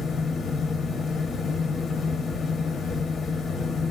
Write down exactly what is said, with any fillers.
(no speech)